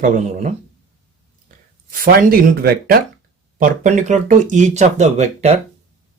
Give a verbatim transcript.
problem number find the unit vector perpendicular to each of the vector